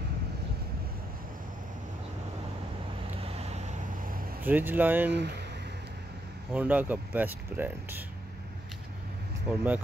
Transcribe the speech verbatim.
रिजलाइन Honda का best brand, और मैं